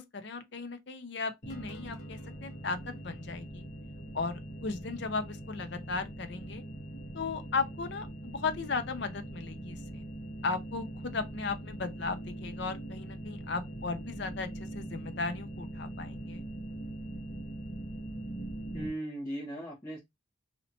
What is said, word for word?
Focus करें और कहीं न कहीं ये आपकी नई आप कह सकते हैं ताकत बन जाएगी। और कुछ दिन जब आप इसको लगातार करेंगे, तो आपको ना बहुत ही ज़्यादा मदद मिलेगी इससे। आपको खुद अपने आप में बदलाव दिखेगा और कहीं न कहीं आप और भी ज़्यादा अच्छे से ज़िम्मेदारियों को उठा पाएँगे। हुँ, ये ना आपने